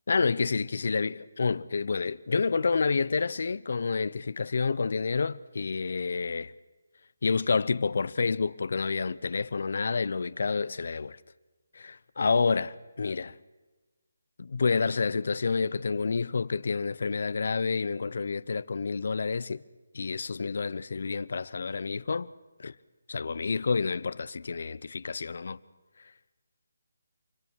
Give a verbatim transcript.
Ah, no, y que si, que si la, bi- un- eh, bueno, yo me he encontrado una billetera así, con una identificación, con dinero, y, eh, y he buscado el tipo por Facebook porque no había un teléfono, nada, y lo he ubicado, se la he devuelto. Ahora, mira, puede darse la situación, yo que tengo un hijo que tiene una enfermedad grave y me encuentro mi billetera con mil dólares y, y esos mil dólares me servirían para salvar a mi hijo, salvo a mi hijo y no me importa si tiene identificación o no.